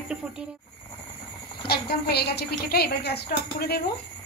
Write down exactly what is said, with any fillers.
একটু ফুটিয়ে নেব। একদম হয়ে গেছে পিঠেটা, এবার গ্যাসটা অফ করে দেবো।